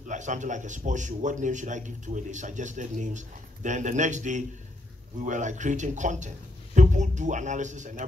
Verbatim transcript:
like something like a sports show. What name should I give to it? They suggested names. Then the next day, we were like creating content. People do analysis and everything.